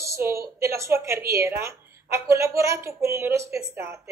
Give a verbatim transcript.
Nel corso della sua carriera ha collaborato con numerose testate.